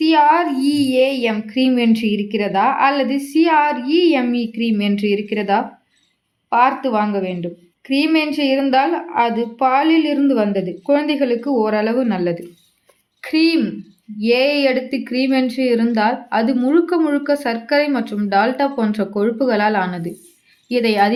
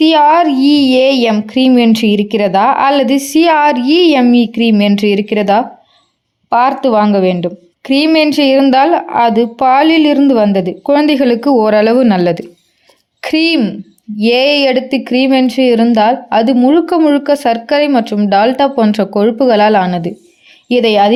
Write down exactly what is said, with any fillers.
சிஆர்இஏஎம் cream என்று இருக்கிறதா அல்லது சிஆர்இஎம்இ க்ரீம் என்று இருக்கிறதா பார்த்து வாங்க வேண்டும். க்ரீம் என்று இருந்தால் அது பாலில் இருந்து வந்தது, குழந்தைகளுக்கு ஓரளவு நல்லது. க்ரீம் ஏ எடுத்து க்ரீம் என்று இருந்தால் அது முழுக்க முழுக்க சர்க்கரை மற்றும் டால்டா போன்ற கொழுப்புகளால் ஆனது. இதை